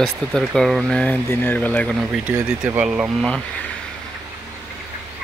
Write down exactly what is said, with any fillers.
ব্যস্ততার কারণে দিনের বেলায় কোনো ভিডিও দিতে পারলাম না।